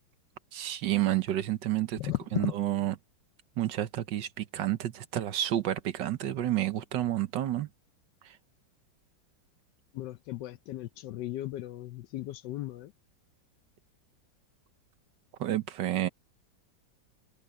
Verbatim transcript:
Sí, man, yo recientemente estoy comiendo muchas takis picantes, de estas las súper picantes, pero me gustan un montón, man. Bro, es que puedes tener chorrillo, pero en cinco segundos, ¿eh? Pues, pues,